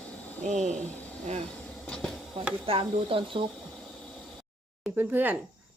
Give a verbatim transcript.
นี่อ่ะขอติดตามดูตอนซุกเพื่อนๆ